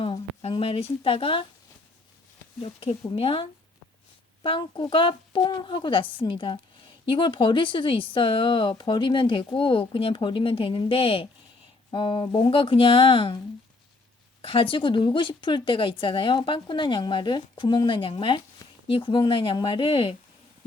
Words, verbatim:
어, 양말을 신다가 이렇게 보면 빵꾸가 뽕 하고 났습니다. 이걸 버릴 수도 있어요. 버리면 되고 그냥 버리면 되는데 어, 뭔가 그냥 가지고 놀고 싶을 때가 있잖아요. 빵꾸난 양말을, 구멍난 양말. 이 구멍난 양말을